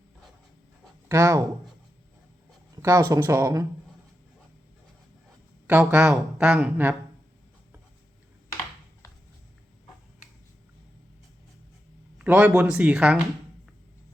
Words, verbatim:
เก้า เก้า สอง สอง เก้า เก้าตั้งนะครับร้อยบนสี่ครั้ง